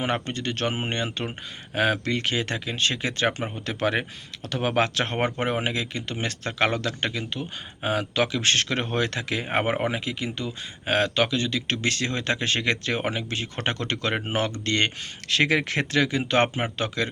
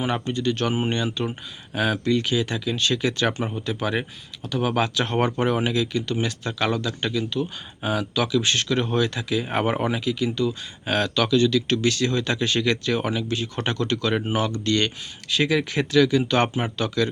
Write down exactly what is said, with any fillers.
যেমন আপনি যদি জন্ম নিয়ন্ত্রণ পিল খেয়ে থাকেন সেক্ষেত্রে আপনার হতে পারে, অথবা বাচ্চা হওয়ার পরে অনেকে কিন্তু মেস্তার কালো দাগটা কিন্তু ত্বকে বিশেষ করে হয়ে থাকে। আবার অনেকে কিন্তু ত্বকে যদি একটু বেশি হয়ে থাকে সেক্ষেত্রে অনেক বেশি খোটাখুটি করে নখ দিয়ে, সেক্ষেত্রেও কিন্তু আপনার ত্বকের